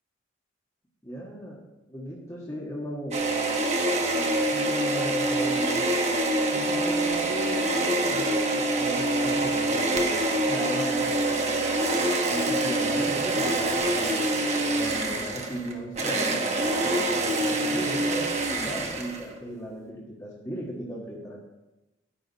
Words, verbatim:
Ya, begitu sih emang bikin mereka itu sebenarnya tuh kayak kalau dipikir-pikir lagi ya, nggak yang dipikir lagi itu nggak yang, eee, opini yang sebenarnya pendapat kita sendiri, tapi justru kita bisa kehilangan diri kita sendiri ketika berinteraksi.